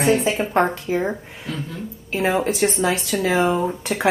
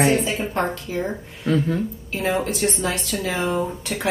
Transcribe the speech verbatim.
since they can park here. Mm-hmm. You know, it's just nice to know to kind